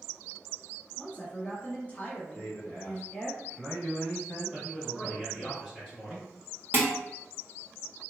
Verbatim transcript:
Once I forgot them entirely. David asked, yep. Can I do anything? But he was early at the office next morning.